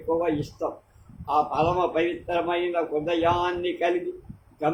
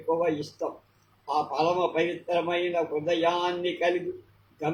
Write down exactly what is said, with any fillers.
ఎక్కువ ఇష్టం. ఆ పరమ పవిత్రమైన హృదయాన్ని కలిగి